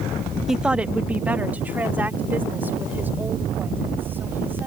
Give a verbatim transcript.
He thought it would be better to transact business with his old acquaintance.